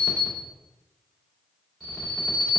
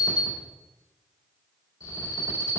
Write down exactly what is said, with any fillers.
(no speech)